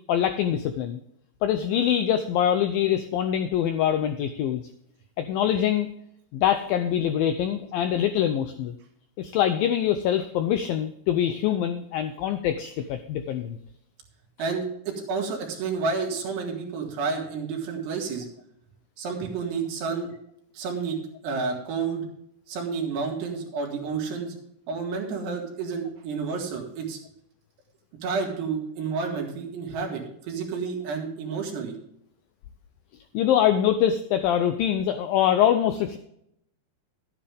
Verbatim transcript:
or lacking discipline, but it's really just biology responding to environmental cues. Acknowledging that can be liberating and a little emotional. It's like giving yourself permission to be human and context dep- dependent. And it also explains why so many people thrive in different places. Some people need sun, some need uh, cold, some need mountains or the oceans. Our mental health isn't universal, it's tied to environment we inhabit physically and emotionally. You know, I've noticed that our routines are almost